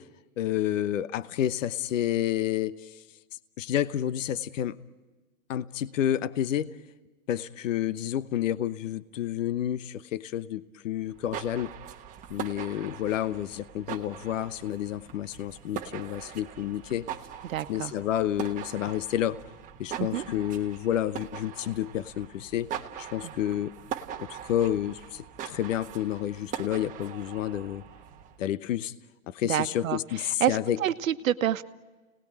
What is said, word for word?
Heu, après ça s'est s je dirais qu'aujourd'hui ça s'est quand même un petit peu apaisé parce que disons qu'on est redevenus sur quelque chose de plus cordial. Mais voilà, on va se dire bonjour, au revoir, si on a des informations à se communiquer, on va se les communiquer. Mais D'accord. ça va, heu, ça va rester là et je Mmh pense mh. que voilà, vu vu le type de personne que c'est, je pense qu'en tout cas, heu, c'est très bien qu'on en reste juste là, il y a pas besoin de d'aller plus. Après c'est sûr que D'accord. si c'est Est-ce que avec tu es le type de pers